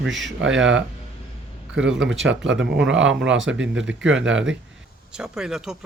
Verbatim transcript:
düşmüş, ayağı kırıldı mı çatladı mı onu ambulansa bindirdik, gönderdik. Çapayla toprak